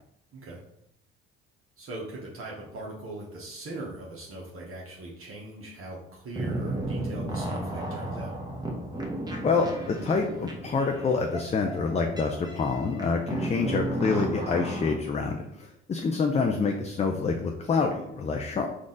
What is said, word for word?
Okay. So could the type of particle at the center of a snowflake actually change how clear or detailed the snowflake turns out? Well, the type of particle at the center, like dust or pollen, uh, can change how clearly the ice shapes around it. This can sometimes make the snowflake look cloudy or less sharp.